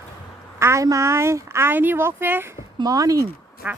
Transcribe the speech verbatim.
อายไหมอายนี่ walk fair morning อ่ะ